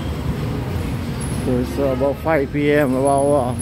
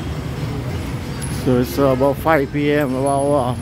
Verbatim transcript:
So it's uh, about five P M about uh,